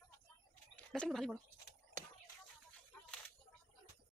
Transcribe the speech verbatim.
গাছটা কিন্তু ভালোই বড়।